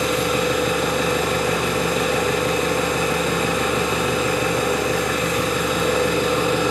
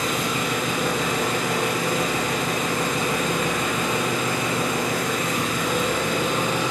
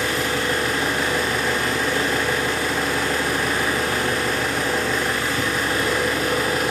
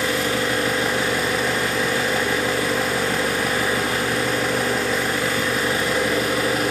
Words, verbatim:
(no speech)